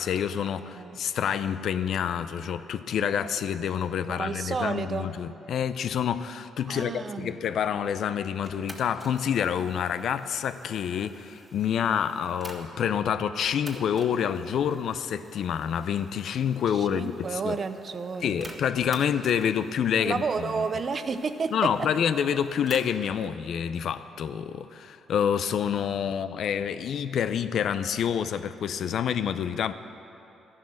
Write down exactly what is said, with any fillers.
Io sono stra impegnato, ho tutti i ragazzi che devono Al preparare l'esame di solito. maturità. Eh, ci sono tutti i ragazzi Ah, che preparano l'esame di maturità. Considero una ragazza che mi ha eh, prenotato cinque ore al giorno a settimana, venticinque ore di cinque lezione. ore al giorno. E praticamente vedo più lei Un che mia lavoro moglie. per No, no, lei? praticamente vedo più lei che mia moglie, di fatto. Eh, sono eh, iper, iper ansiosa per questo esame di maturità